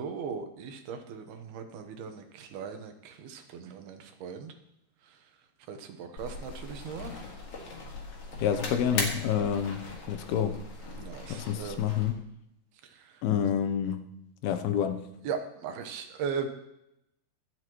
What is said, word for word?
Oh, ich dachte, wir machen heute mal wieder eine kleine Quizrunde, mein Freund. Falls du Bock hast, natürlich nur. Ja, super gerne. Ähm, let's go. Nice. Lass uns das machen. Ähm, ja, fang du an. Ja, mache ich. Äh,